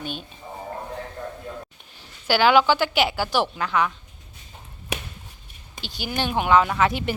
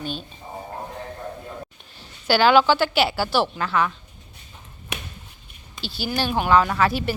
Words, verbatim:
นี้เสร็จแล้วเราก็จะแกะกระจกนะคะอีกชิ้นหนึ่งของเรานะคะที่เป็น